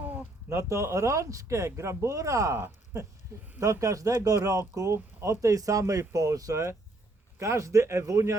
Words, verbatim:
No to rączkę, grabura! To każdego roku o tej samej porze każdy Ewunia